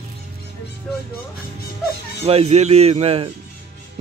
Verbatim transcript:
Ele olhou. Mas ele, né?